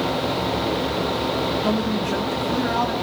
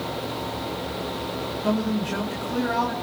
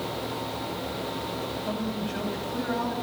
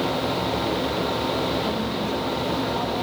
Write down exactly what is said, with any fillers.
How many